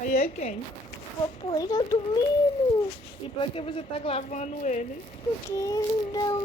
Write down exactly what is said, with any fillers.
Aí é quem? Papai, eu tô dormindo. E pra que você tá gravando ele? Porque ele não...